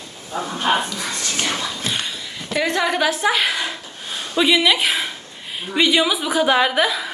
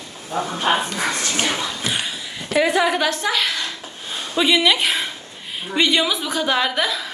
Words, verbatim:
Evet arkadaşlar, bugünlük videomuz bu kadardı.